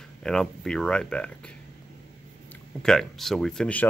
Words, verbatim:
and I'll be right back. Okay, so we finished out